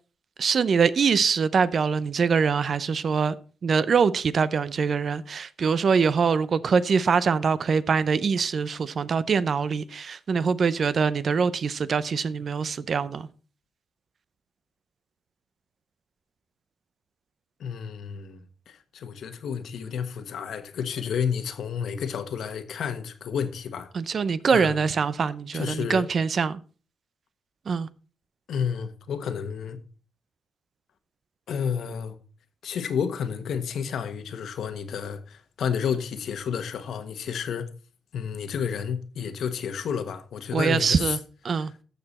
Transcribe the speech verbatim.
是你的意识代表了你这个人，还是说你的肉体代表你这个人？比如说以后如果科技发展到可以把你的意识储存到电脑里，那你会不会觉得你的肉体死掉，其实你没有死掉呢？嗯，这我觉得这个问题有点复杂哎，这个取决于你从哪个角度来看这个问题吧。嗯，就你个人的想法，你觉就得你更是偏向？嗯嗯，我可能呃，其实我可能更倾向于就是说，你的当你的肉体结束的时候，你其实嗯，你这个人也就结束了吧。我觉我得你的思也是，嗯